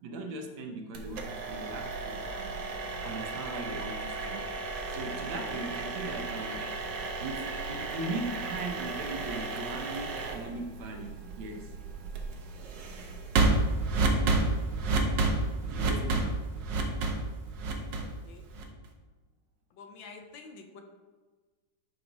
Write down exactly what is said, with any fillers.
They don't just spend because they want to spend. They have to understand why they want to spend. So to that end, I feel like um, it's, you need time and everything to handle economic value. Yes. But me, I think the que-